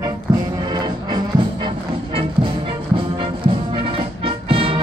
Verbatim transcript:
(no speech)